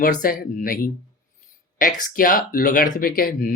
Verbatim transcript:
verse है नहीं, x क्या लोगैरिथमिक है